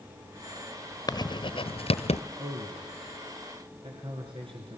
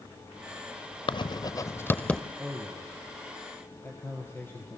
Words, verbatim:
Oh, that conversation